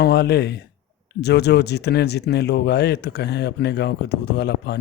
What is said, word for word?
वाले जो जो जितने जितने लोग आए तो कहें अपने गांव का दूध वाला पानी